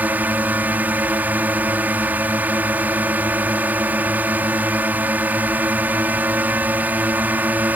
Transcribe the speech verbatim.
(no speech)